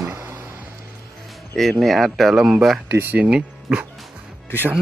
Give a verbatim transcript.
Ini ada lembah di sini. Duh, di sana